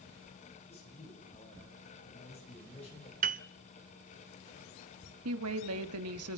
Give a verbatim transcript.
He waylaid the nieces